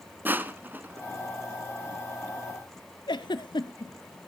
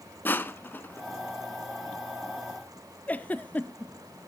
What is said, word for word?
(no speech)